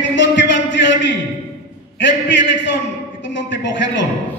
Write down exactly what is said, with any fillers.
non tibang jihani M P election itu non tibo khelor